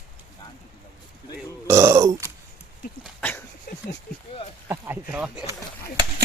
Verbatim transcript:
Oh.